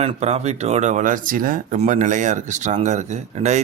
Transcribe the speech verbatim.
And ப்ராஃபிட்டோட வளர்ச்சியில் ரொம்ப நிலையாக இருக்குது, ஸ்ட்ராங்காக இருக்குது. ரெண்டாயிரத்தி